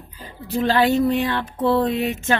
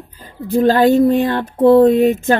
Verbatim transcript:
जुलाई में आपको ये